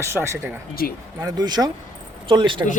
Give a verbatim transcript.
পাঁচশো আশি টাকা জি, মানে দুইশো চল্লিশ টাকা।